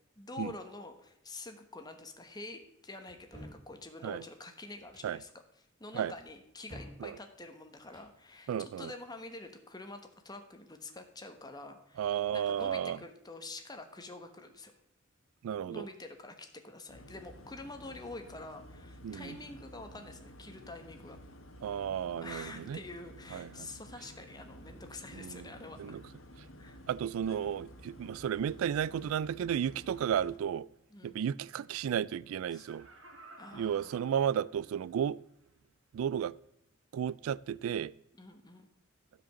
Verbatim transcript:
道路のすぐこうなんですか、塀じゃないけどなんかこう自分のお家の垣根があるじゃないですか。の中に木がいっぱい立ってるもんだから、ちょっとでもはみ出ると車とかトラックにぶつかっちゃうから、なんか伸びてくると市から苦情が来るんですよ。伸びてるから切ってください。でも車通り多いからタイミングが分かんないですね、切るタイミングが。ああ、なるほどね。っていう、はいはい、そう確かにあの面倒くさいですよね、うん、あれは。あとその、まあ、それめったにないことなんだけど、雪とかがあるとやっぱ雪かきしないといけないんですよ。要はそのままだとそのご道路が凍っちゃってて、